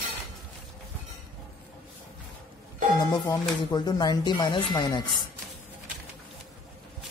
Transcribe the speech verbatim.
number form is equal to ninety minus nine x.